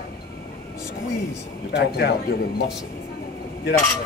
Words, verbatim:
Squeeze. You're back talking down. About building muscle. Get out of there.